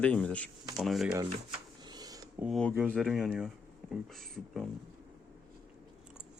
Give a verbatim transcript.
Değil midir? Bana öyle geldi. Oo, gözlerim yanıyor. Uykusuzluktan.